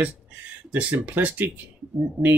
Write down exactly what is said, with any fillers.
The simplistic need